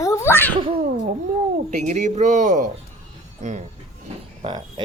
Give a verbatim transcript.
టింగిరీ bro